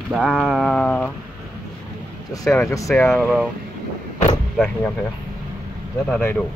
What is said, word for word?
đã chiếc xe này chiếc xe đây anh em thấy không, rất là đầy đủ.